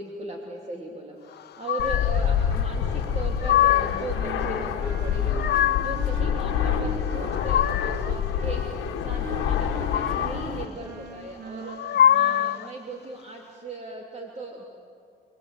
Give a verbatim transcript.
बिल्कुल आपने सही बोला। और अ, मानसिक तौर पर जो बच्चे लोग, जो बड़े लोग, जो सही मायनों में सोचकर जो स्वास्थ्य के साथ ज़माना पर ही निर्भर होता है। और अ, मैं बोलती हूँ आज कल तो